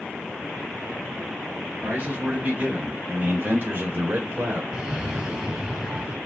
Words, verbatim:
Prizes were to be given, and the inventors of the red cloud.